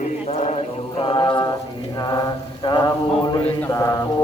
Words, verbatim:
ตาตุกาสินาตามุลิตา